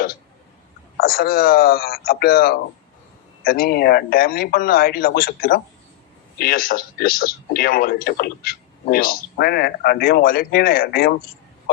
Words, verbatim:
Sir आपल्या त्यांनी डॅमनी पण आयडी लागू शकते ना? Yes sir, yes sir, DM वॉलेटने पण लागू शकते. नाही नाही, डीएम वॉलेटनी नाही, डीएम